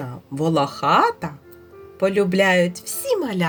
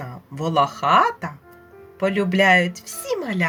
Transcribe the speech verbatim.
волохата полюбляють всі малята.